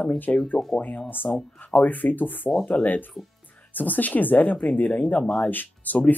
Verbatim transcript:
exatamente aí o que ocorre em relação ao efeito fotoelétrico. Se vocês quiserem aprender ainda mais sobre